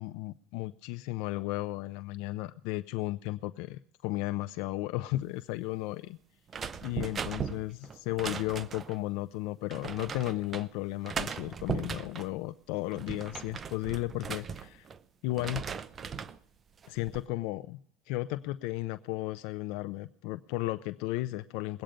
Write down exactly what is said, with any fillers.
mu- muchísimo el huevo en la mañana. De hecho, hubo un tiempo que comía demasiado huevo de desayuno y, y entonces se volvió un poco monótono, pero no tengo ningún problema con seguir comiendo huevo todos los días si es posible, porque igual siento como que otra proteína puedo desayunarme, por, por lo que tú dices, por la